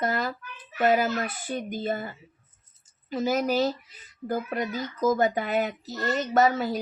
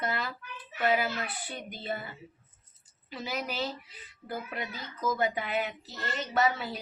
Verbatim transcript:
का परामर्श दिया। उन्होंने द्रौपदी को बताया कि एक बार महिला